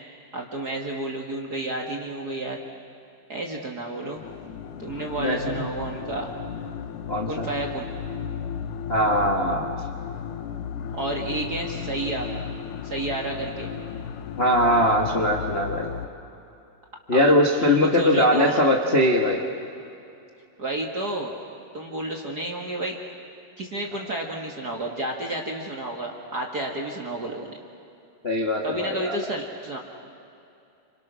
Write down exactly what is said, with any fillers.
अब तुम ऐसे बोलो कि उनका याद ही नहीं होगा यार, ऐसे तो ना बोलो। तुमने वो वाला सुना होगा उनका, कुन फाया कुन। हाँ। और एक है सैया सैयारा करके। हाँ हाँ सुना सुना भाई यार, अब उस फिल्म खुद के तो सोचो कि गाने वो, सब अच्छे ही है भाई। वही तो, तुम बोल रहे सुने ही होंगे भाई। किसने कुन फाया कुन नहीं सुना होगा, जाते जाते भी सुना होगा, आते आते भी सुना होगा लोगों ने, सही बात है कभी ना भाई कभी तो यार। सल, सुना।